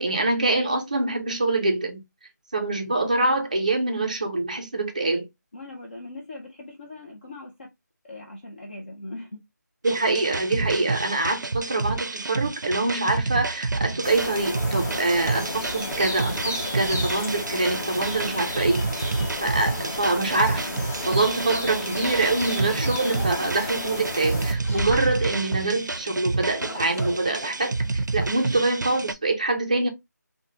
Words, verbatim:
يعني أنا كائن أصلًا باحب الشغل جدًا، فمش باقدر أقعد أيام من غير شغل، باحس باكتئاب. وأنا برضه أنا من الناس اللي ما بتحبش مثلًا الجمعة والسبت آآ عشان أجازة دي حقيقة، دي حقيقة. أنا قعدت فترة بعد التخرُّج اللي هو مش عارفة أسلُك أي طريق، طب آآ أتخصُّص كذا، أتخصُّص كذا، طب أنزل clinic طب أنزل مش عارفة إيه، ف فمش عارفة، فضلت فترة كبيرة أوي من غير شغل، فدخلت mood اكتئاب. مجرّد إني نزلت الشغل وبدأت أتعامل وبدأت أحتَك، لأ مودي اتغيّر خالص، بقيت حد تاني